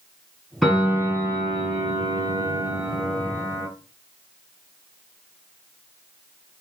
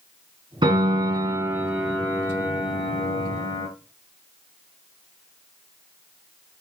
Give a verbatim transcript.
(no speech)